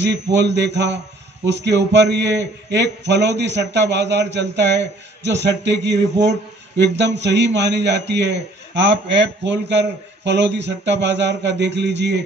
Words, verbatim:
Exit poll देखा, उसके ऊपर ये एक फलौदी सट्टा बाजार चलता है जो सट्टे की रिपोर्ट एकदम सही मानी जाती है। आप ऐप खोलकर फलौदी सट्टा बाजार का देख लीजिए।